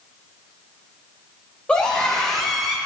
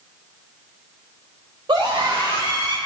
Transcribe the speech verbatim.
(no speech)